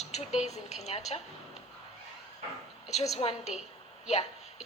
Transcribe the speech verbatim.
two days in Kenyatta. It was one day. Yeah.